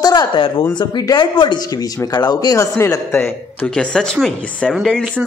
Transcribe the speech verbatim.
आता है और वो उन सबकी डेड बॉडीज के बीच में खड़ा होकर हंसने लगता है। तो क्या सच में ये सेवन डेडली सिंस